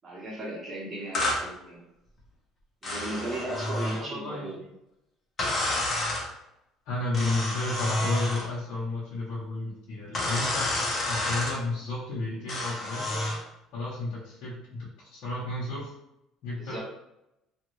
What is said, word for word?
بعد كده فجأة تلاقي الدنيا قلبت عليك تاني. انت بالنسبة لي ايه أسوأ لا الماتش اللي والله، واجهته؟ انا بالنسبه لي برشلونه اسوأ ماتش ليفربول بكتير، لان انت قبلها بالظبط دقيقتين او ثلاثه خلاص انت كسبت، انت كنت خسران اتنين صفر، جبت بالظبط.